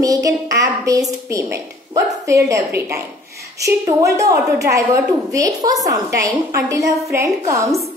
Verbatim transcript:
make an app-based payment but failed every time. She told the auto driver to wait for some time until her friend comes